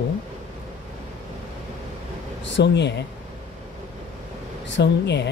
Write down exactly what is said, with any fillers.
성에 성에